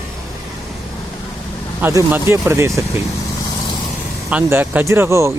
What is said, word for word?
அது மத்திய பிரதேசத்தில். அந்த கஜுராஹோ